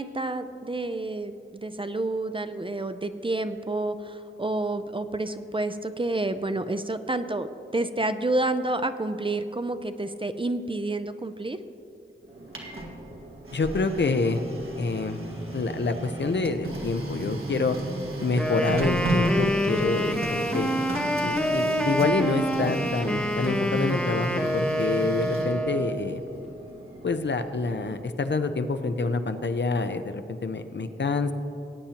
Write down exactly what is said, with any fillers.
meta de, de salud, algo de, o de tiempo o, o presupuesto que, bueno, esto tanto te esté ayudando a cumplir como que te esté impidiendo cumplir? Yo creo que eh, la, la cuestión de, del tiempo, yo quiero mejorar el tiempo, quiero eh, eh, igual y no estar tan, tan enfocado en el trabajo porque de repente, eh, pues la, la, estar tanto tiempo frente a una pantalla eh, de repente me, me cansa